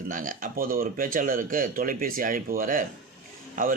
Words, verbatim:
இருந்தாங்க. அப்போது ஒரு பேச்சாளருக்கு தொலைபேசி அழைப்பு வர அவர்